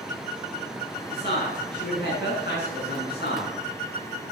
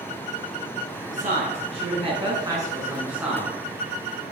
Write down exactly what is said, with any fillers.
Sign. She would have had both high schools on her side.